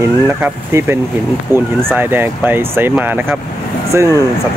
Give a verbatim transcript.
หินนะครับที่เป็นหินปูนหินทรายแดงไปไสมานะครับซึ่ง